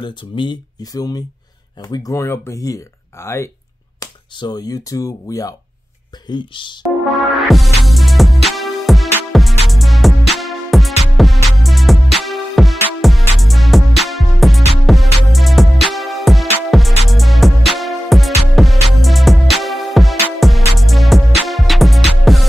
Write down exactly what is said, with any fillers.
to me, you feel me? And we growing up in here, all right? So YouTube, we out. Peace.